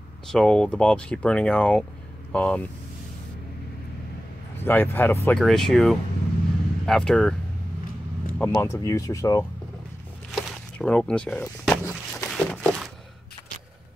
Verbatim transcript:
so the bulbs keep burning out. Um, I've had a flicker issue after a month of use or so. So we're gonna open this guy up.